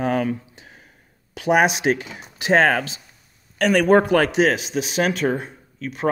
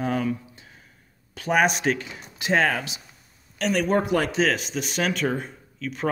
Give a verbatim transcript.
um, plastic tabs, and they work like this. The center, you